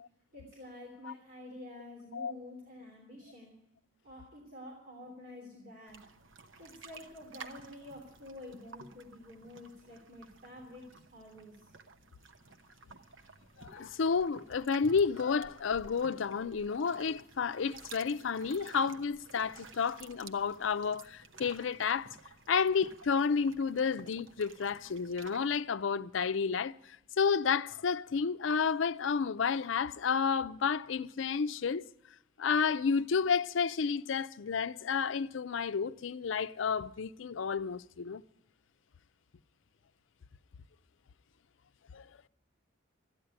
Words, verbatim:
It's like my ideas, moods, and ambition. Uh, it's all organized there. It's like a gallery of who I want to be, you know, it's like my favorite always. So uh, when we go uh, go down, you know, it fu- it's very funny how we started talking about our favorite apps and it turned into this deep reflections, you know, like about daily life. So that's the thing uh, with uh, mobile apps, uh, but influentials. Uh, YouTube especially just blends uh, into my routine like uh, breathing almost, you know.